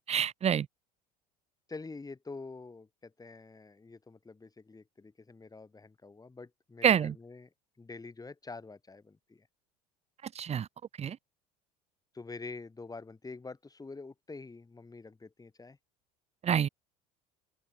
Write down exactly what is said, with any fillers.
Right. चलिए ये तो कहते हैं ये तो मतलब बेसिकली एक तरीके से मेरा और बहन का हुआ, बट मेरे घर करेक्ट। में डेली जो है चार बार चाय बनती है। अच्छा, ओके। सुबेरे दो बार बनती है, एक बार तो सुबेरे उठते ही मम्मी रख देती हैं चाय। राइट।